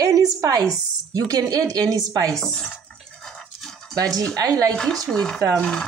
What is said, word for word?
any spice. You can add any spice. But I like it with um,